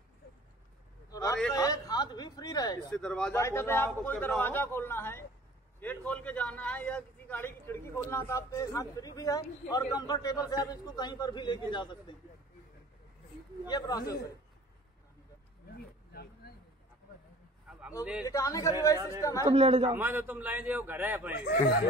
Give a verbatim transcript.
और एक हाथ भी फ्री रहेगा। इससे दरवाजा आपको कोई दरवाजा खोलना है, गेट खोल के जाना है या किसी गाड़ी की खिड़की खोलना है तो आपके हाथ फ्री भी है और कंफर्टेबल से आप इसको कहीं पर भी लेके जा सकते हैं। ये प्रोसेस है। लिटाने का भी वही सिस्टम है। तुम लेट जाओ, तुम लाए जो घर है अपने